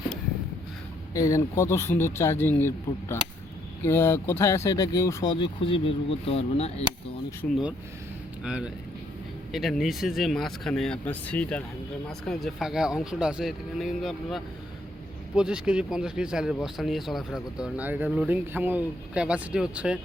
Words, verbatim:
এই দেন কত সুন্দর চার্জিংয়ের পোর্টটা, কোথায় আছে এটা কেউ সহজে খুঁজে বের করতে পারবে না। এই তো অনেক সুন্দর। আর এটা নিচে যে মাঝখানে আপনার সিট আর হ্যান্ডেলের মাঝখানে যে ফাঁকা অংশটা আছে, এখানে কিন্তু আপনারা পঁচিশ কেজি পঞ্চাশ কেজি চালের বস্তা নিয়ে চলাফেরা করতে পারেন। আর এটা লোডিং ক্যাপাসিটি হচ্ছে